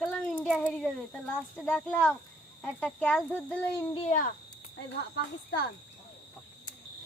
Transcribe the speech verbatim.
দেখলাম ইন্ডিয়া হেরে যাবে, তা লাস্টে দেখলাম একটা ক্যাচ ধরে দিল ইন্ডিয়া, পাকিস্তান।